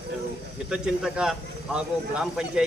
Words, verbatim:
ಹಿತಚಿಂತಕ ಹಾಗೂ ಗ್ರಾಮ ಪಂಚಾಯತ್